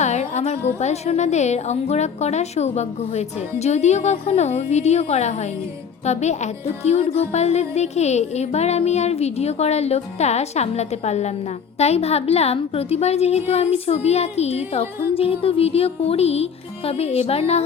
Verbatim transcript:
আর আমার গোপাল সোনাদের অঙ্গরাগ করার সৌভাগ্য হয়েছে, যদিও কখনো ভিডিও করা হয়নি। তবে এত কিউট গোপালদের দেখে এবার আমি আর ভিডিও করার লোভটা সামলাতে পারলাম না। তাই ভাবলাম প্রতিবার যেহেতু আমি ছবি আঁকি তখন যেহেতু ভিডিও করি, তবে এবার না